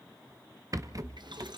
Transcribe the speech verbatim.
(no speech)